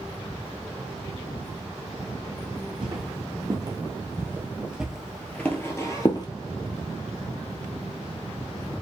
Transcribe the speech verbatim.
(no speech)